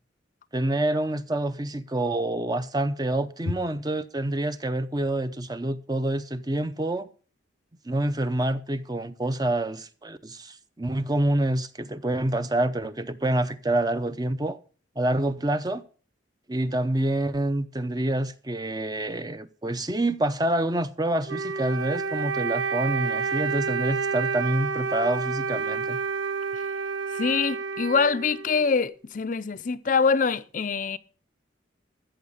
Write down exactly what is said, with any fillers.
tener un estado físico bastante óptimo, entonces tendrías que haber cuidado de tu salud todo este tiempo, no enfermarte con cosas pues muy comunes que te pueden pasar, pero que te pueden afectar a largo tiempo, a largo plazo. Y también tendrías que, pues sí, pasar algunas pruebas físicas, ¿ves? Cómo te las ponen y así, entonces tendrías que estar también preparado físicamente. Sí, igual vi que se necesita, bueno, eh,